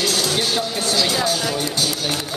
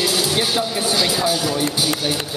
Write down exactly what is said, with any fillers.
Gift up gets to make time for you, please, ladies and gentlemen.